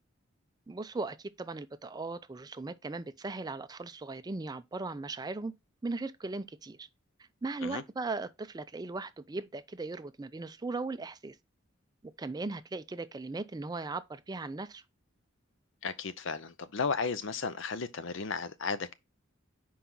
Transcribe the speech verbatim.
بُص، هو أكيد طبعًا البطاقات والرسومات كمان بتسهِّل على الأطفال الصغيرين يعبّروا عن مشاعرهم من غير كلام كتير. مع اهم. الوقت بقى الطفل هتلاقيه لوحده بيبدأ كده يربط ما بين الصورة والإحساس، وكمان هتلاقي كده كلمات إن هو يعبّر بيها عن نَفْسه. أكيد فعلًا. طب لو عايز مثلًا أخلّي التمارين عاد عادة